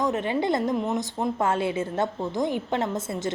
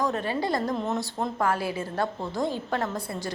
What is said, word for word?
ஒரு ரெண்டுலேருந்து மூணு ஸ்பூன் பால் ஏடு இருந்தால் போதும். இப்போ நம்ம செஞ்சுருக்கோம்